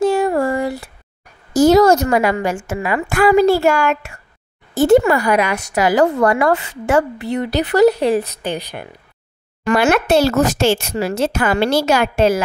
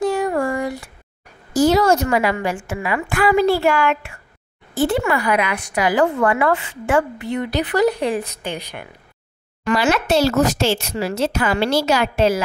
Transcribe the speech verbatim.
New world. ఈరోజు మనం వెళ్తున్నాం థామిని ఘాట్. ఇది మహారాష్ట్రలో one of the beautiful hill station. మన తెలుగు స్టేట్స్ నుంచి థామిని ఘాట్ వెళ్ళాలి